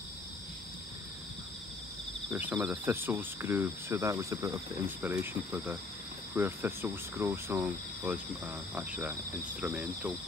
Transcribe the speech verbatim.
where some of the thistles grew. So that was a bit of the inspiration for the Where Thistles Grow song, was uh, actually an instrumental.